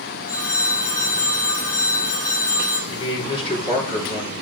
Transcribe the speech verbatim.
Mister Parker one.